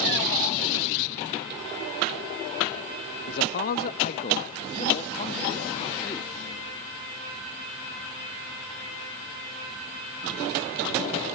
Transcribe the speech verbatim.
The farther I go, the more confident I feel.